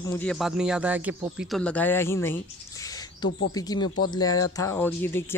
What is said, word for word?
मुझे ये बाद में याद आया कि पॉपी तो लगाया ही नहीं, तो पॉपी की मैं पौध ले आया था। और ये देखिए